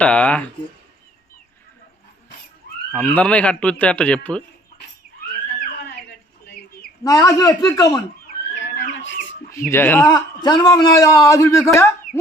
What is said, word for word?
అందరినీ కట్టుతే అట్ట చెప్పు. జగన్ చంద్రబాబు నాయుడు